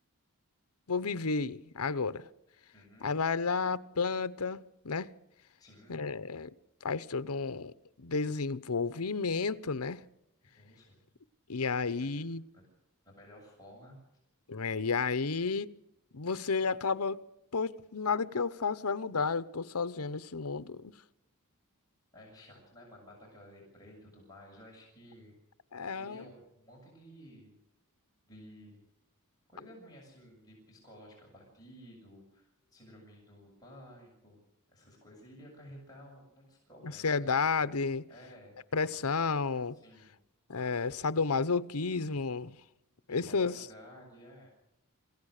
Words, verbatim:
Vou viver agora. Aí Uhum. vai lá, planta, né? Sim. É, faz todo um desenvolvimento, né? Entendi. E Da, aí, da melhor forma. é, e aí você acaba, pô, nada que eu faço vai mudar. Eu tô sozinho nesse mundo. É chato, né, mano? Matar aquela lebre e tudo mais. Eu acho que teria É, um monte de, de coisa ruim, assim, de psicológico abatido, síndrome do pânico, essas coisas, iria acarretar um- muitos problemas. ansiedade, É, depressão, sim. é, sadomasoquismo, essas, Bipolaridade, é.